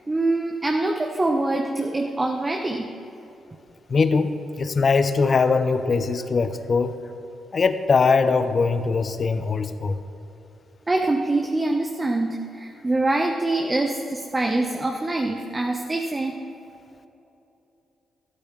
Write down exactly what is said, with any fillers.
Hmm, I'm looking forward to it already. Me too. It's nice to have a new places to explore. I get tired of going to the same old spot. I completely understand. Variety is the spice of life, as they say.